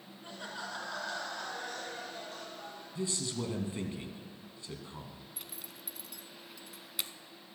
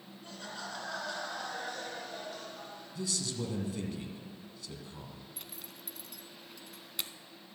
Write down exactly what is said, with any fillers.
This is what I'm thinking, said Carl.